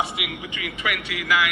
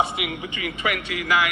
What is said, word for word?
Between twenty-nine